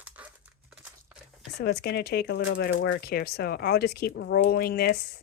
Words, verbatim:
So it's going to take a little bit of work here. So I'll just keep rolling this